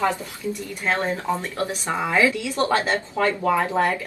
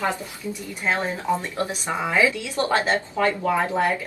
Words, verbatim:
has the fucking detailing on the other side. These look like they're quite wide leg